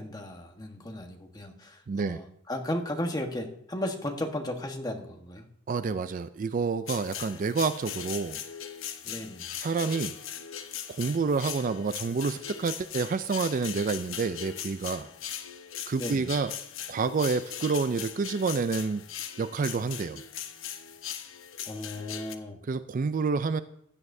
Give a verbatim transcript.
된다는 건 아니고 그냥 네. 어 가끔 가끔씩 이렇게 한 번씩 번쩍번쩍 하신다는 건가요? 아 네 맞아요. 이거가 약간 뇌과학적으로 네네. 사람이 공부를 하거나 뭔가 정보를 습득할 때 활성화되는 뇌가 있는데 뇌 부위가 그 네. 부위가 과거의 부끄러운 일을 끄집어내는 역할도 한대요. 어. 그래서 공부를 하면